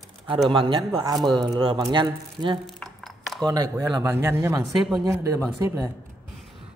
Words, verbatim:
a rờ bằng nhẵn và a em rờ bằng nhăn nhé. Con này của em là bằng nhăn nhé, bằng xếp thôi nhé. Đây là bằng xếp này.